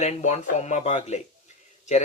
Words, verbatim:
Bond ફોર્મમાં ભાગ લે.